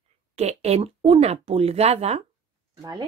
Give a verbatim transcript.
que en una pulgada, ¿vale?